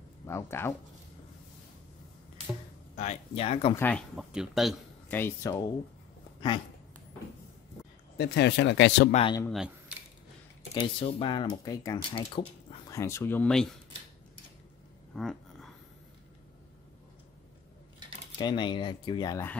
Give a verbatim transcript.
báo cáo. Đấy, giá công khai một triệu tư, cây số hai. Tiếp theo sẽ là cây số ba nha mọi người. Cây số ba là một cây cần hai khúc hàng Suzuki. Đó. Cái này là chiều dài là hai